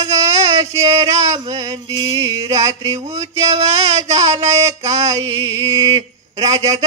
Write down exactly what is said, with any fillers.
शेरा मंदिर रात्री उच्चव झालाय काही राजा